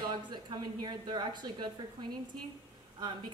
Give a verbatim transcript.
Dogs that come in here, they're actually good for cleaning teeth um, because